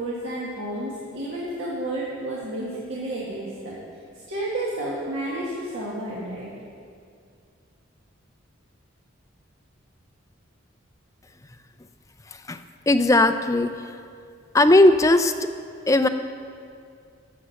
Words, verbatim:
roads and homes, even if the world was basically against them. Still, they sur- managed to survive, right? Exactly. I mean, just imagine